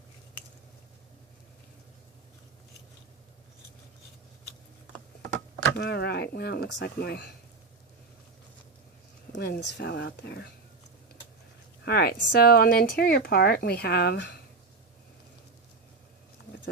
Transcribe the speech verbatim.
Alright, well, it looks like my lens fell out there. Alright, so on the interior part we have